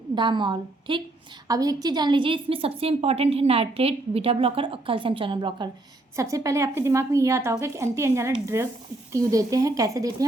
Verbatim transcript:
डामोल। ठीक, अब एक चीज़ जान लीजिए, इसमें सबसे इंपॉर्टेंट है नाइट्रेट, बीटा ब्लॉकर और कैल्शियम चैनल ब्लॉकर। सबसे पहले आपके दिमाग में ये आता होगा कि एंटी एंजाइनल ड्रग क्यों देते हैं, कैसे देते हैं,